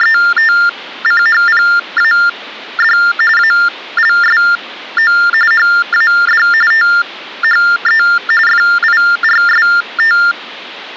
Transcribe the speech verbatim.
(no speech)